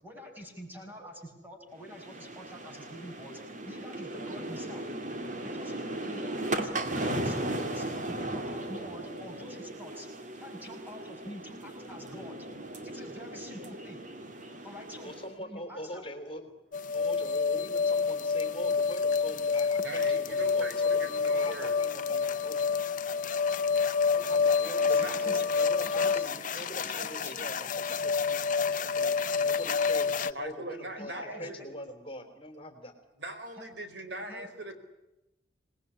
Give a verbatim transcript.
whether it's internal as his thought or whether it's what is uttered as his living voice, neither is God himself. Because Lord or what his thoughts can jump out of him to act as God. It's a very simple thing. All right, so or someone, or, or hold on, or, or, or even someone say, oh, the word of God. Not, not, the word of God. You don't have that. Not only did you not answer the